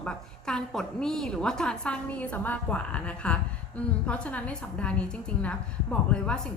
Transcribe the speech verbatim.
แบบการปลดหนี้หรือว่าการสร้างหนี้ซะมากกว่านะคะอืมเพราะฉะนั้นในสัปดาห์นี้จริงๆนะบอกเลยว่าสิ่ง